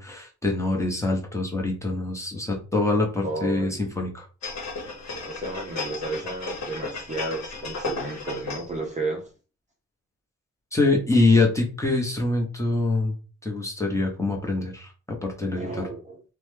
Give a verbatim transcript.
tenores, altos, barítonos, o sea, toda la parte Oh, sinfónica. esa man me lo sabes a demasiados instrumentos, ¿no? Por lo que veo. Sí, ¿y a ti qué instrumento te gustaría como aprender, aparte de la guitarra?